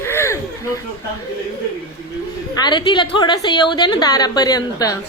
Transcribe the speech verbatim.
अरे तिला थोडस येऊ दे ना दारापर्यंत.